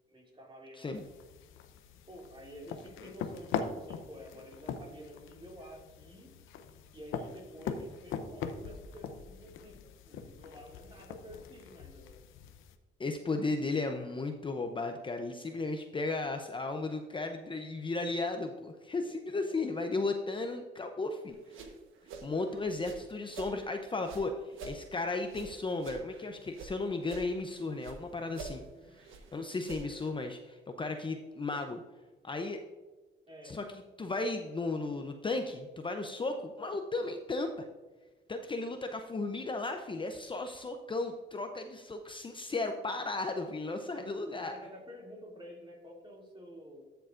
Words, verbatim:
Sim. Pô, aí a gente criou assim, pô, a Marina já sabia no nível lá aqui, e aí depois a gente fez esse poder dele é muito roubado, cara. Ele simplesmente pega a, a alma do cara e vira aliado, pô. É simples assim, ele vai derrotando, acabou, filho. Monta um exército de sombras. Aí tu fala, pô, esse cara aí tem sombra. Como é que é? Acho que, se eu não me engano, é emissor, né? Alguma parada assim. Eu não sei se é emissor, mas é o cara que... mago. Aí... É. Só que tu vai no, no, no tanque, tu vai no soco, o maluco também tampa. Tanto que ele luta com a formiga lá, filho, é só socão, troca de soco sincero, parado, filho, não sai do lugar.